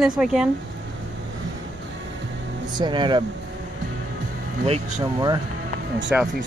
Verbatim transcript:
This weekend? Sitting at a lake somewhere in southeast